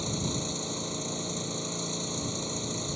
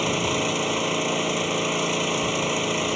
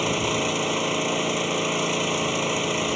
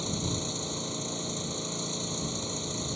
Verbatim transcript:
(no speech)